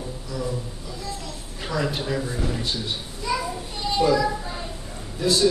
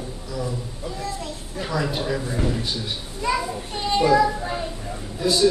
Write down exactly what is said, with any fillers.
Um, kind to everyone, he says. But this is